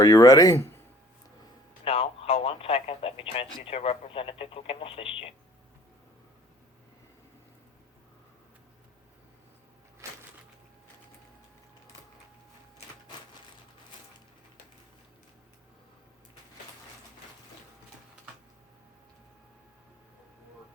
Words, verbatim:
Are you ready? No. Hold one second. Let me transfer you to a representative who can assist you.